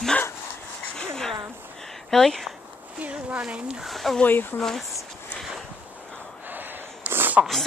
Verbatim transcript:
Turn around. Really? He's running away from us. Awesome.